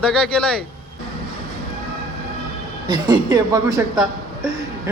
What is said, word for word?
दगा केलाय हे बघू शकता.